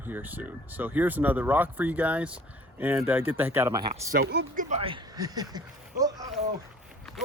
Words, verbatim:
here soon. So here's another rock for you guys, and uh, get the heck out of my house. So, oh, goodbye. Oh, uh-oh.